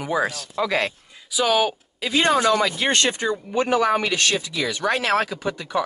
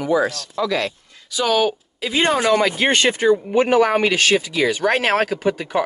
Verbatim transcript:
worse. Okay, so if you don't know, my gear shifter wouldn't allow me to shift gears. Right now, I could put the car